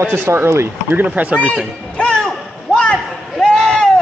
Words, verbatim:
To start early. You're gonna press Three, everything. Two, one, go!